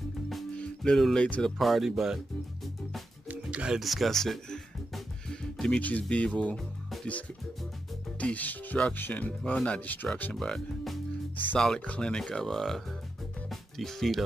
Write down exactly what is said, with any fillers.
A little late to the party, but gotta discuss it. Dimitri's Bivol dis- destruction, well, not destruction, but solid clinic of uh, defeat of